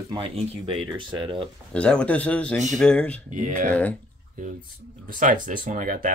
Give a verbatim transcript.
with my incubator setup. Is that what this is? Incubators? Yeah. Okay. It was, besides this one, I got that